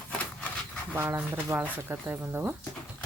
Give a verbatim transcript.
ಭಾಳ ಅಂದ್ರೆ ಭಾಳ ಸಖತ್ತಾಗಿ ಬಂದವು.